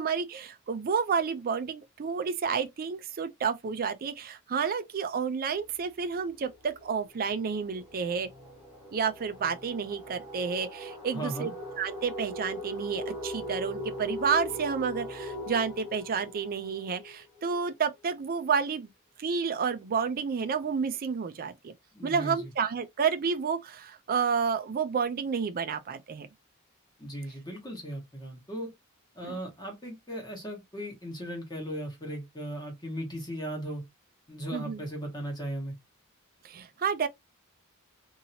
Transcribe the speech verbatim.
हमारी वो वाली बॉन्डिंग थोड़ी-सी आई थिंक सो टफ हो जाती है। हालाँकि ऑनलाइन से फिर हम जब तक ऑफलाइन नहीं मिलते हैं या फिर बातें नहीं करते हैं, हाँ, एक-दूसरे हाँ। को जानते-पहचानते नहीं हैं अच्छी तरह, उनके परिवार से हम अगर जानते-पहचानते नहीं हैं, तो तब तक वो वाली फ़ील और बॉन्डिंग है ना, वो मिसिंग हो जाती है। मतलब जी, हम जी। चाह कर भी वो अ, वो बॉन्डिंग नहीं बना पाते हैं। जी, जी, बिल्कुल सही आपने कहा। तो अ, हुँ, आप एक ऐसा कोई इंसिडेंट कह लो या फिर एक अ, आपकी मीठी-सी याद हो, जो हुँ, आप हुँ। ऐसे बताना चाहें हमें? हाँ,